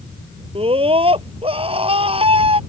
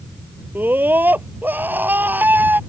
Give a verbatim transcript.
Oh! Ah!